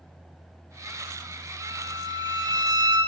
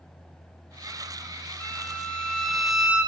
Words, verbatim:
(no speech)